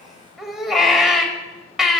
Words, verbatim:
(no speech)